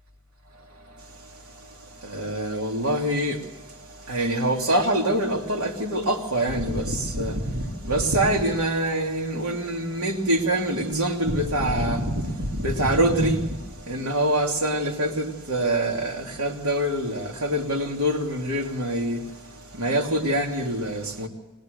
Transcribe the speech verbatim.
أه والله، يعني هو بصراحة دوري الأبطال أكيد الأقوى يعني، بس بس عادي أنا يعني نقول ندي فاهم الإكزامبل بتاع بتاع رودري، إن هو السنة اللي فاتت آه، خد دوري ال- خد البالون دور من غير ما ي- ما ياخد يعني ال- اسمه إيه؟